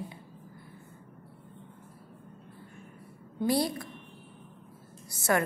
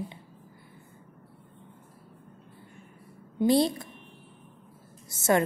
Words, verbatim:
make circle.